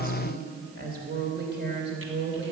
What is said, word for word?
to as worldly cares and worldly